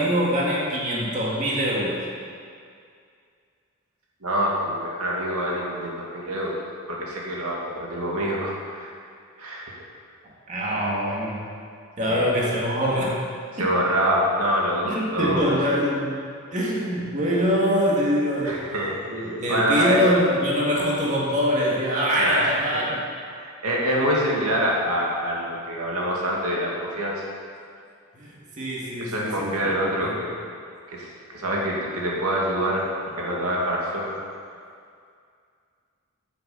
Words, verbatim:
gane quinientos mil euros. No, que mi mejor amigo gane quinientos mil euros, porque sé que lo va a compartir conmigo. Ah, bueno. Ya veo que se borra. Se borra. No, lo uso, Se lo uso. borra el- Bueno, te digo, el Bueno, es, pido, yo no me junto con pobres. Digo, "Ah, chaval". es, es muy similar a, a- a lo que hablamos antes de la confianza. Sí, sí, Eso es sí, sí. confiar en otro que, que, s- que sabes que, te- que te puede ayudar y que no te va a dejar solo.